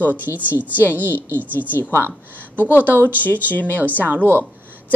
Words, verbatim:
所提起建议以及计划，不过都迟迟没有下落。